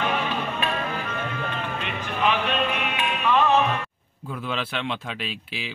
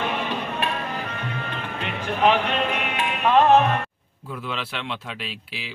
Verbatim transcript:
ਗੁਰਦੁਆਰਾ ਸਾਹਿਬ ਮੱਥਾ ਟੇਕ ਕੇ